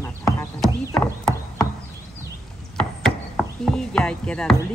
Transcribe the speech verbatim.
Una tajada tantito. Y ya queda lo